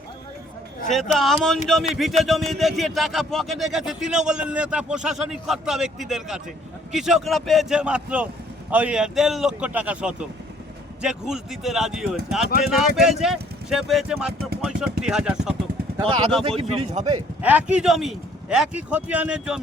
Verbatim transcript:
সে তো আমন জমি ভিটে জমি দেখিয়ে টাকা পকেটে গেছে তৃণমূলের নেতা প্রশাসনিক কর্তা ব্যক্তিদের কাছে। কৃষকরা পেয়েছে মাত্র ওই দেড় লক্ষ টাকা শতক, যে ঘুষ দিতে রাজি হয়েছে। আর যে না পেয়েছে সে পেয়েছে মাত্র পঁয়ষট্টি হাজার শতক। একই জমি, একই খতিয়ানের জমি।